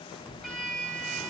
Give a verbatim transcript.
(no speech)